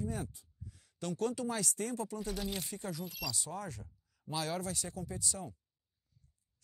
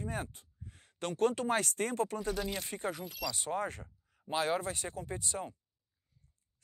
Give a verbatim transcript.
Então, quanto mais tempo a planta daninha fica junto com a soja, maior vai ser a competição.